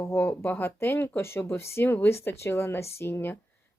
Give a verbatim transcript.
Його багатенько, щоб всім вистачило насіння.